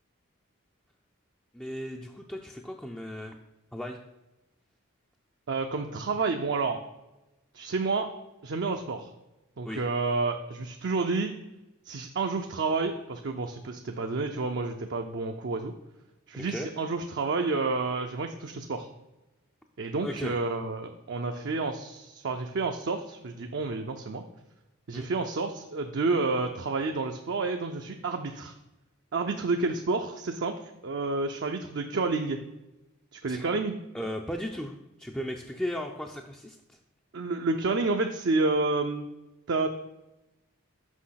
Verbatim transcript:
Mais du coup, toi, tu fais quoi comme euh, travail? Euh, comme travail, bon alors, tu sais moi, j'aime bien le sport. Donc Oui. euh, je me suis toujours dit, si un jour je travaille, parce que bon, c'est pas- c'était pas donné, tu vois, moi j'étais pas bon en cours et tout. Je me suis Ok. dit, si un jour je travaille, euh, j'aimerais que ça touche le sport. Et donc, Ok. euh, on a fait en, enfin, j'ai fait en sorte, je dis on, mais non, c'est moi. J'ai fait Hmm. en sorte de euh, travailler dans le sport et donc je suis arbitre. Arbitre de quel sport? C'est simple, euh, je suis arbitre de curling. Tu connais C'est- le curling? euh, pas du tout. Tu peux m'expliquer en quoi ça consiste? Le, le curling, en fait, c'est euh, t'as